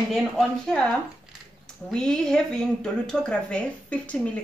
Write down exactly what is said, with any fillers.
And then on here we having dolutegravir fifty milligrams.